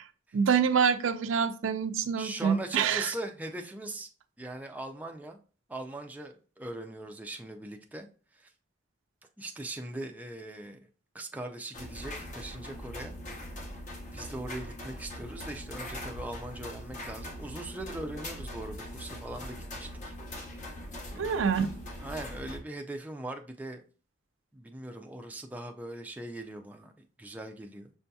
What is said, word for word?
Danimarka falan senin için Şu an okey. açıkçası hedefimiz yani Almanya. Almanca öğreniyoruz eşimle birlikte. İşte şimdi eee, kız kardeşi gidecek, taşınacak oraya. Biz de oraya gitmek istiyoruz da işte önce tabii Almanca öğrenmek lazım. Uzun süredir öğreniyoruz bu arada. Kursa falan da gitmiştik. Ha, Aynen öyle bir hedefim var. Bir de bilmiyorum orası daha böyle şey geliyor bana. Güzel geliyor.